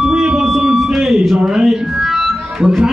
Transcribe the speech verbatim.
Three of us on stage, all right? We're kind